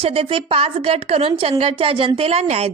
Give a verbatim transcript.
स्वच्छतेचे पाच गट करून चंदगडच्या जनतेला न्याय